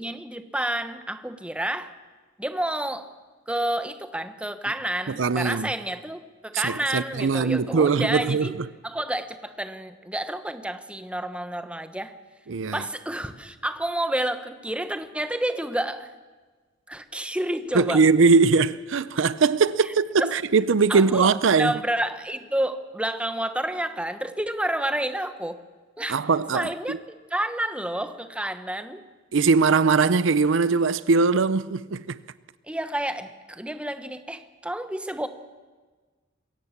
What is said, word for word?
Ini di depan. Aku kira dia mau ke itu kan, ke kanan. Ke kanan. Karena sennya tuh ke kanan gitu. Ya udah, jadi aku agak cepetan, nggak terlalu kencang sih, normal-normal aja. Iya. Pas uh, aku mau belok ke kiri, ternyata dia juga ke kiri coba. Ke kiri, iya. Itu bikin celaka ya. Nabrak itu belakang motornya kan, terus dia marah-marahin aku. Apa? Lainnya ke kanan loh, ke kanan. Isi marah-marahnya kayak gimana, coba spill dong. Iya, kayak dia bilang gini, eh kamu bisa bawa